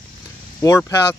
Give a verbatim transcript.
Warpath